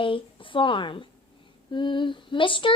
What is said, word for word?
a farm. Mister